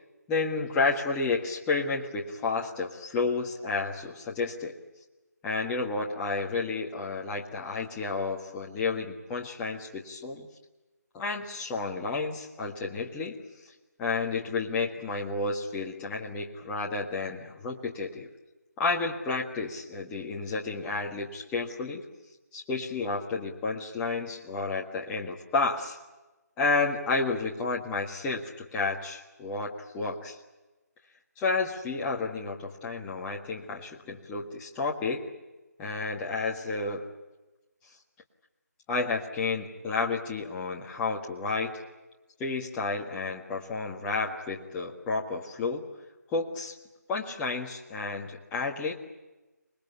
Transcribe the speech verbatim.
Then gradually experiment with faster flows as you suggested. And you know what? I really uh, like the idea of uh, layering punchlines with soft and strong lines alternately, and it will make my words feel dynamic rather than repetitive. I will practice uh, the inserting ad libs carefully, especially after the punchlines or at the end of class. And I will record myself to catch what works. So, as we are running out of time now, I think I should conclude this topic. And as uh, I have gained clarity on how to write, freestyle, and perform rap with the proper flow, hooks, punchlines, and ad lib.